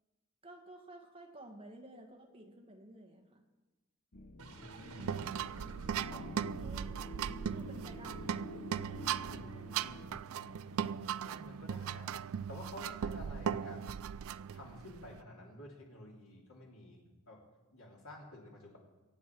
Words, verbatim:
ก็ก็ค่อยๆกรองไปเรื่อยๆแล้วก็ปีนขึ้นไปเรื่อยๆอะค่ะแต่ว่าเขาไม่ได้อะไรในการทำขึ้นไปขนาดนั้นด้วยเทคโนโลยีก็ไม่มีแบบอย่างสร้างตึกในปัจจุบัน